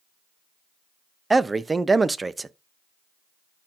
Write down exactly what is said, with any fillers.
Everything demonstrates it.